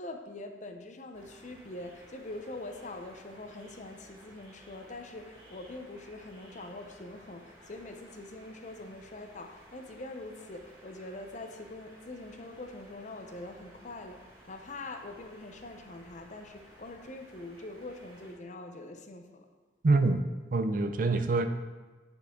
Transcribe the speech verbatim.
特别本质上的区别。就比如说我小的时候很喜欢骑自行车，但是我并不是很能掌握平衡，所以每次骑自行车总会摔倒。但即便如此，我觉得在骑自行车的过程中让我觉得很快乐，哪怕我并不很擅长它，但是光是追逐这个过程就已经让我觉得幸福了。嗯，我觉得你说的